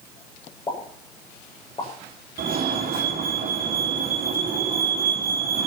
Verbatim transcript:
(no speech)